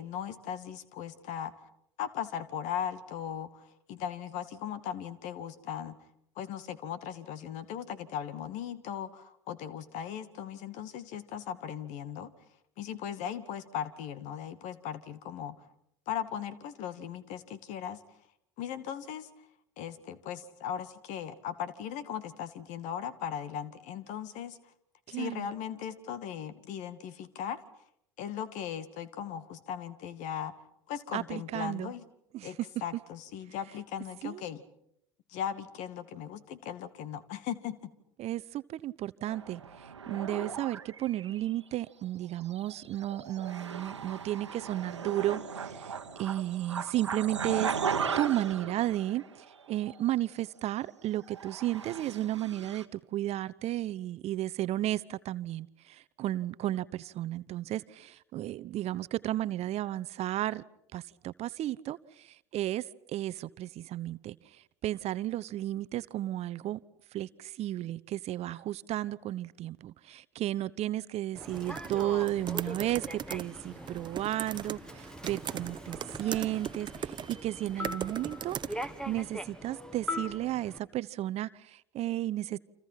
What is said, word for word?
no estás dispuesta a pasar por alto. Y también me dijo, así como también te gustan, pues no sé, como otra situación, no te gusta que te hablen bonito o te gusta esto. Me dice, entonces ya estás aprendiendo. Me dice, pues de ahí puedes partir, ¿no? De ahí puedes partir como para poner pues los límites que quieras. Me dice, entonces, este, pues ahora sí que a partir de cómo te estás sintiendo ahora, para adelante. Entonces, sí, realmente esto de, de identificar es lo que estoy como justamente ya pues contemplando. Aplicando. Y, exacto, sí, ya aplicando. Sí. Que ok, ya vi qué es lo que me gusta y qué es lo que no. Es súper importante. Debes saber que poner un límite, digamos, no, no, no, no tiene que sonar duro. Eh, simplemente es tu manera de eh, manifestar lo que tú sientes y es una manera de tú cuidarte y, y de ser honesta también con, con la persona. Entonces, eh, digamos que otra manera de avanzar pasito a pasito es eso precisamente, pensar en los límites como algo flexible, que se va ajustando con el tiempo, que no tienes que decidir todo de una vez, que puedes ir probando, ver cómo te sientes y que si en algún momento necesitas decirle a esa persona, hey, necesito